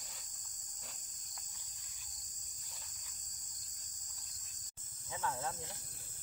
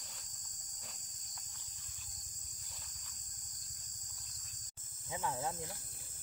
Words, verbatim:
Thế này ra miếng đó.